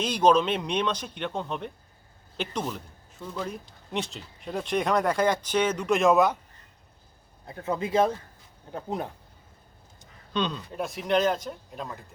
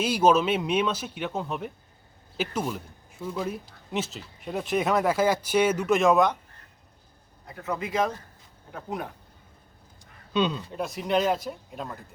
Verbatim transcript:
এই গরমে মে মাসে কীরকম হবে একটু বলে দিন। শুরু করি। নিশ্চয়ই। সেটা হচ্ছে এখানে দেখা যাচ্ছে দুটো জবা, একটা ট্রপিক্যাল, একটা পুনা। হুম হুম এটা সিনারে আছে, এটা মাটিতে।